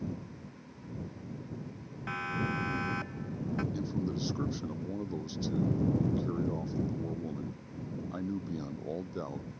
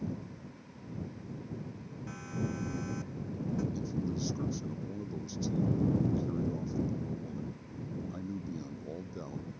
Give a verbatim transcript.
And from the description of one of those two who carried off the poor woman, I knew beyond all doubt